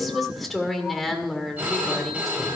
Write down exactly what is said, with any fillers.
This was the story Nan learned regarding Tooth.